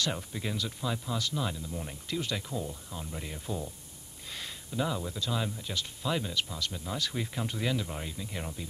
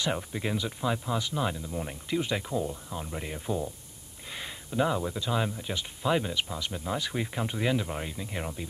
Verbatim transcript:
Itself begins at five past nine in the morning. Tuesday Call on Radio four. But now, with the time at just five minutes past midnight, we've come to the end of our evening here on B B C.